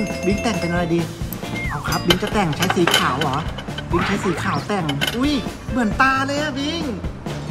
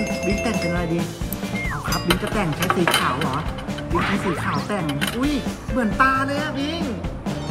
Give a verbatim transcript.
บิ๊กแต่งเป็นอะไรดีเอาครับบิ๊กจะแต่งใช้สีขาวเหรอบิ๊กใช้สีขาวแต่งอุ้ยเหมือนตาเลยอะบิ๊ก